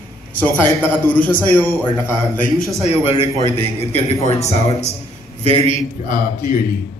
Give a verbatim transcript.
So kahit nakaturo siya sa'yo or nakalayo siya sa'yo while recording, it can record sounds very uh, clearly.